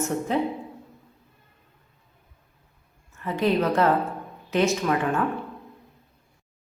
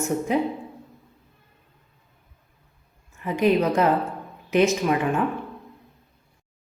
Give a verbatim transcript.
ಅನಿಸುತ್ತೆ. ಹಾಗೆ ಇವಾಗ ಟೇಸ್ಟ್ ಮಾಡೋಣ.